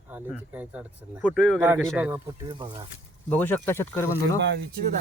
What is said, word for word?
आल्याची काहीच अडचण नाही. फुटवे वगैरे कसे आहेत? फुटवे बघा, बघू शकता शेतकरी बंधूंनो.